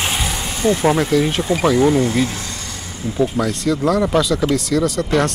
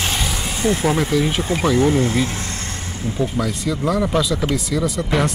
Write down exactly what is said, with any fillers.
Conforme até a gente acompanhou num vídeo um pouco mais cedo, lá na parte da cabeceira essa terra